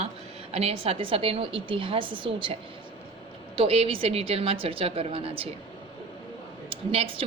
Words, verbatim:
અને સાથે સાથે એનો ઇતિહાસ શું છે તો એ વિશે ડિટેલમાં ચર્ચા કરવાના છીએ. નેક્સ્ટ